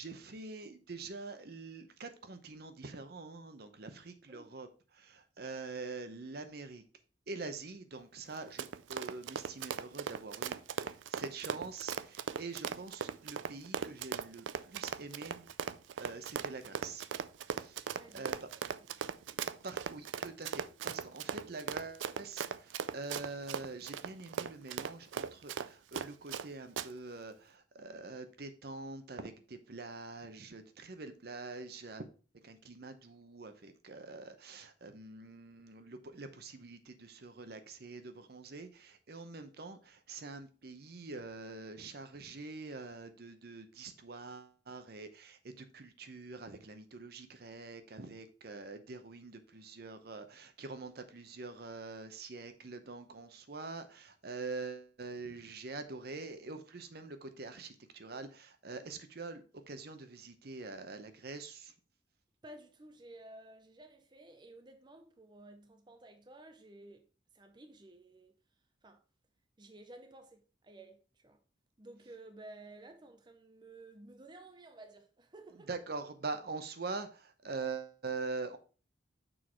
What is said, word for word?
J'ai fait déjà l- quatre continents différents, hein, donc l'Afrique, l'Europe, euh, l'Amérique et l'Asie. Donc ça, je peux m'estimer heureux d'avoir eu cette chance. Et je pense le pays que j'ai le plus aimé, euh, c'était la Grèce. Euh, par- par- oui, tout à fait. Parce qu'en fait, la Grèce, euh, j'ai bien aimé le mélange entre euh, le côté un peu euh, euh, détente avec des plages, de très belles plages, avec un climat doux, avec euh, euh, le po- la possibilité de se relaxer, de bronzer. Et en même temps, c'est un pays euh, chargé euh, de, de- d'histoire et, et de culture, avec la mythologie grecque, avec euh, des ruines de plusieurs, euh, qui remontent à plusieurs euh, siècles. Donc en soi, euh, euh, j'ai adoré, et au plus même le côté architectural. Euh, est-ce que tu as l'occasion de visiter euh, la Grèce? Pas du tout, j'ai euh, j'ai jamais fait. Et honnêtement, pour euh, être transparente avec toi, j'ai c'est un pays que j'ai. Enfin, j'y ai jamais pensé à y aller, tu vois. Donc euh, ben, là, t'es en train de me, me donner envie, on va dire. D'accord, bah en soi, euh,